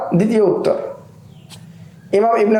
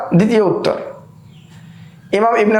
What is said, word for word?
দ্বিতীয় উত্তর। ইমাম ইবনে